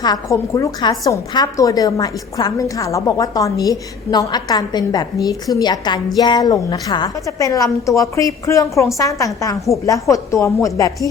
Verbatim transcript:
ค่ะคมคุณลูกค้าส่งภาพตัวเดิมมาอีกครั้งหนึ่งค่ะแล้วบอกว่าตอนนี้น้องอาการเป็นแบบนี้คือมีอาการแย่ลงนะคะก็จะเป็นลำตัวครีบเครื่องโครงสร้างต่างๆหุบและหดตัวหมดแบบที่